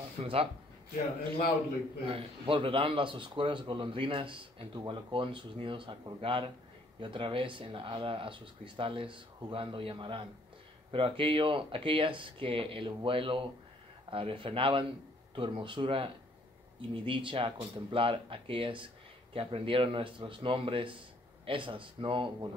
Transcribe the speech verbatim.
Yeah, and loudly, please. Volverán las oscuras golondrinas en tu balcón sus nidos a colgar, y otra vez en la hada a sus cristales jugando llamarán. Pero aquello, aquellas que el vuelo uh, refrenaban tu hermosura y mi dicha a contemplar, aquellas que aprendieron nuestros nombres, esas no volverán.